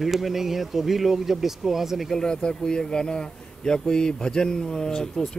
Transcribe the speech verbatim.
भीड़ में नहीं है तो भी लोग जब डिस्को वहाँ से निकल रहा था, कोई गाना या कोई भजन तो उसमें